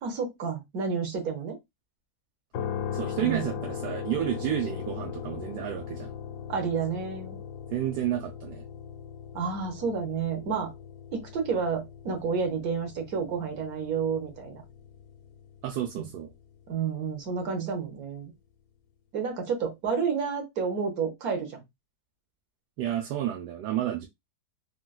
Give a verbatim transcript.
あ、そっか。何をしててもね。そう、一人暮らしだったらさ、夜じゅうじにご飯とかも全然あるわけじゃん。ありだね。全然なかったね。ああ、そうだね。まあ、行くときは、なんか親に電話して今日ご飯いらないよ、みたいな。あ、そうそうそう。うんうん、そんな感じだもんね。で、なんかちょっと悪いなって思うと帰るじゃん。いやー、そうなんだよな。まだじ